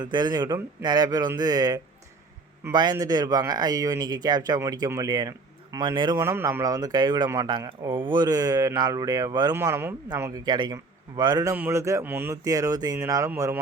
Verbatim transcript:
தெரிஞ்சுக்கிட்டும் நிறையா பேர் வந்து பயந்துட்டு இருப்பாங்க, ஐயோ இன்றைக்கி கேப்சா முடிக்க முடியலையேன்னு. நம்ம நிறுவனம் நம்மளை வந்து கைவிட மாட்டாங்க. ஒவ்வொரு நாளுடைய வருமானமும் நமக்கு கிடைக்கும். வருடம் முழுக்க முந்நூற்றி அறுபத்தி ஐந்து நாளும் வருமானம்